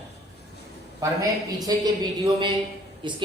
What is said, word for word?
पर मैं पीछे के वीडियो में